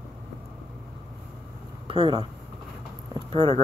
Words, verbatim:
Perda. It's Perda.